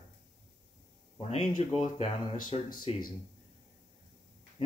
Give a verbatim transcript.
For an angel goeth down in a certain season